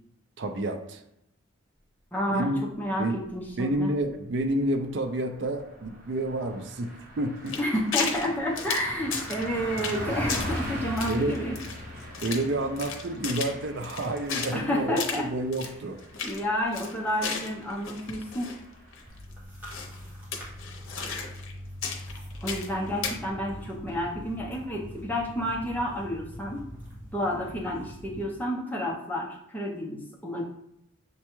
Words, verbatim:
tabiat. Aa, çok Benim, merak ben- ettim şimdi. benimle benimle bu tabiatta gitmeye var mısın? Evet. Kocaman Öyle, bir öyle bir anlattım ki zaten hayır bende yoktu, bu yoktu. yani o kadar güzel anlatıyorsun. O yüzden gerçekten ben de çok merak ediyorum. Ya evet, birazcık macera arıyorsan, doğada falan işte diyorsan bu taraflar Karadeniz olabilir.